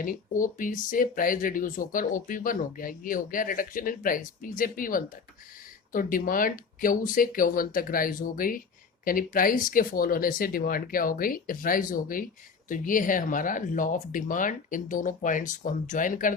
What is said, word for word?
यानी ओपी से price reduce होकर ओपी वन हो गया, ये हो गया रिडक्शन इन प्राइस पी से पी वन तक। तो डिमांड क्यू से क्यू वन तक राइज हो गई, यानी प्राइस के फॉल होने से डिमांड क्या हो गई, राइज हो गई। तो ये है हमारा लॉ ऑफ डिमांड। इन दोनों पॉइंट्स को हम ज्वाइन कर